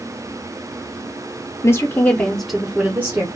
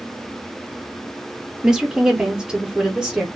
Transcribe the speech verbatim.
Mister King advanced to the foot of the stairs.